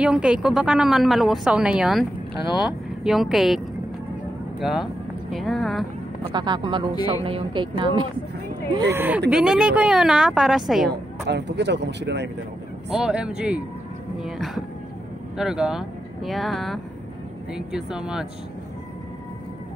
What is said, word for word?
Yung cake ko, baka naman malusaw na yon. Ano? Yung cake. Yeah? Yeah. Baka kako malusaw na yung cake namin. Binili ko yun ha, para sa'yo. Oh, M G. Yeah. Talaga? Yeah. Thank you so much.